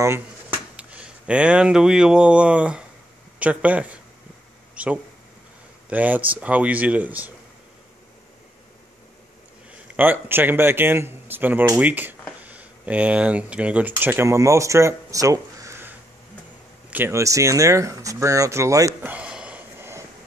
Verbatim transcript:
Um, and we will uh, check back. So that's how easy it is. Alright, checking back in. It's been about a week. And I'm going to go check on my mousetrap. So, can't really see in there. Let's bring her out to the light.